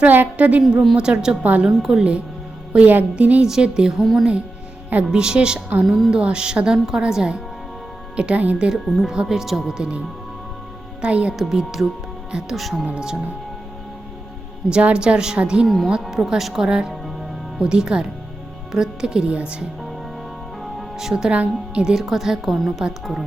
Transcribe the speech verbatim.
তো একটা দিন ব্রহ্মচর্য পালন করলে ওই একদিনেই যে দেহ মনে এক বিশেষ আনন্দ আস্বাদন করা যায়, এটা এদের অনুভবের জগতে নেই। তাই এত বিদ্রূপ, এত সমালোচনা। যার যার স্বাধীন মত প্রকাশ করার অধিকার প্রত্যেকেরই আছে, সুতরাং এদের কথায় কর্ণপাত করুন।